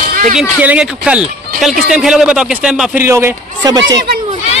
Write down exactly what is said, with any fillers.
लेकिन खेलेंगे कल। कल किस टाइम खेलोगे बताओ, किस टाइम आप फ्री रहोगे सब बच्चे?